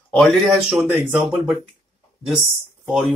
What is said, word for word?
already has shown the example, but just for you